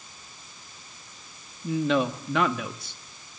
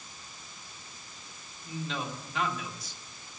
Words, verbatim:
No, not notes.